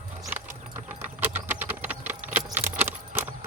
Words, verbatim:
(no speech)